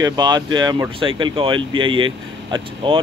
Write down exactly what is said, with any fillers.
के बाद जो है मोटरसाइकिल का ऑयल भी है ये अच्छा। और